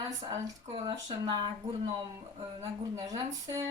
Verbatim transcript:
ale tylko zawsze na, górną, na górne rzęsy.